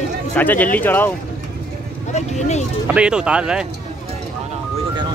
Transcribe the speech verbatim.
चाचा जल्दी चढ़ाओ। अबे ये नहीं, अबे ये तो उतार रहा है।